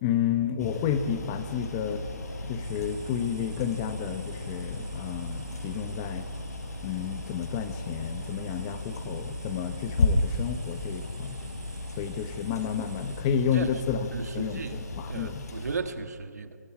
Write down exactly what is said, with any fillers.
嗯，我会比把自己的就是注意力更加的，就是嗯集中在嗯怎么赚钱，怎么养家糊口，怎么支撑我的生活这一块，所以就是慢慢慢慢的，可以用一个词来形容，麻木。我觉得挺实际的。